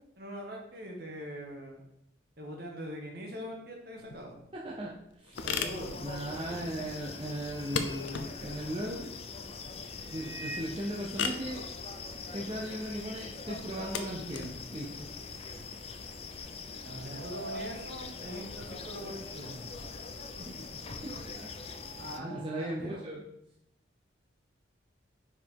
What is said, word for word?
En un arranque te, te botean desde el inicio de la partida hasta que se acaba. Ah, en el, en el, en el LOL, la selección de personajes, siempre hay uno que pone estoy probando una partida. Listo. Ah, se va bien mucho.